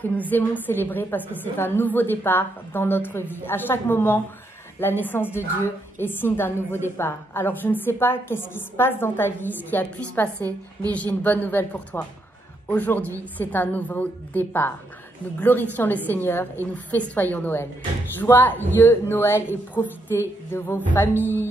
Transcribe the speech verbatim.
que nous aimons célébrer parce que c'est un nouveau départ dans notre vie. À chaque moment, la naissance de Dieu est signe d'un nouveau départ. Alors je ne sais pas qu'est-ce qui se passe dans ta vie, ce qui a pu se passer, mais j'ai une bonne nouvelle pour toi. Aujourd'hui, c'est un nouveau départ. Nous glorifions le Seigneur et nous festoyons Noël. Joyeux Noël et profitez de vos familles.